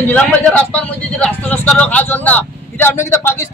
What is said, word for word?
নিলামবাজার রাস্তার মধ্যে যে রাস্তা সংস্কারের কাজ হন না, এটা আপনি কিন্তু পাকিস্তান